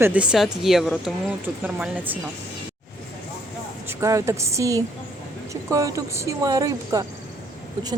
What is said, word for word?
п'ятдесят євро, тому тут нормальна ціна. Чекаю таксі. Чекаю таксі, моя рибка.